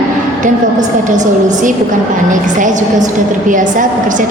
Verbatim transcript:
dan fokus pada solusi bukan panik. Saya juga sudah terbiasa bekerja